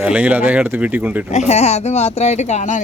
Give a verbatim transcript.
അല്ലെങ്കിൽ അദ്ദേഹം അടുത്ത് വീട്ടിൽ കൊണ്ടിട്ടുണ്ട്. അത് മാത്രമായിട്ട് കാണാൻ